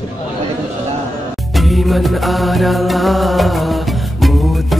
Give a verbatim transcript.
Waalaikumsalam. Di mana adalah